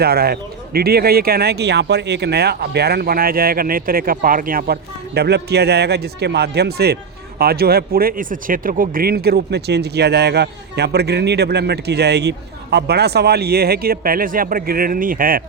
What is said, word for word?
जा रहा है। डीडीए का ये कहना है कि यहाँ पर एक नया अभ्यारण्य बनाया जाएगा, नए तरह का पार्क यहाँ पर डेवलप किया जाएगा, जिसके माध्यम से जो है पूरे इस क्षेत्र को ग्रीन के रूप में चेंज किया जाएगा। यहाँ पर ग्रीनरी डेवलपमेंट की जाएगी। अब बड़ा सवाल ये है कि जब पहले से यहाँ पर ग्रीनरी है